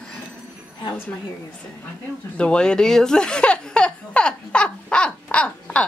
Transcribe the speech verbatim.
How was my hair yesterday? The way it is.